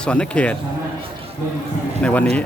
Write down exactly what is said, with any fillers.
สวนเขตในวันนี้